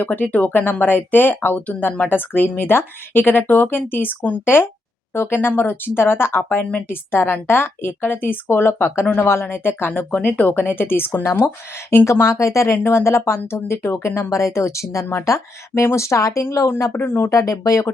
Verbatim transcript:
ఒకటి token number అయితే అవుతుందన్నమాట స్క్రీన్ మీద. ఇక్కడ టోకెన్ తీసుకుంటే టోకెన్ నెంబర్ వచ్చిన తర్వాత అపాయింట్మెంట్ ఇస్తారంట. ఎక్కడ తీసుకోవాలో పక్కన ఉన్న వాళ్ళని అయితే కనుక్కొని టోకెన్ అయితే తీసుకున్నాము. ఇంకా మాకైతే రెండు వందల పంతొమ్మిది టోకెన్ నెంబర్ అయితే వచ్చిందనమాట. మేము స్టార్టింగ్లో ఉన్నప్పుడు నూట డెబ్బై ఒకటి